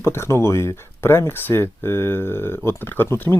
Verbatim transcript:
По технології премікси, от, наприклад, Nutri-Min